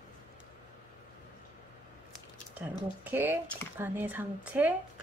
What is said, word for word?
자, 이렇게 뒷판의 상체,